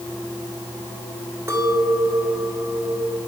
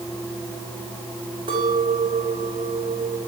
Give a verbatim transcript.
(no speech)